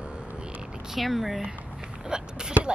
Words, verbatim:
Yeah, the camera. I'm about to put it like